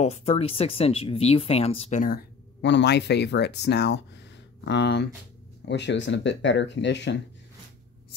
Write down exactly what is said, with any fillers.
thirty-six inch view fan spinner. One of my favorites now. Um, I wish it was in a bit better condition.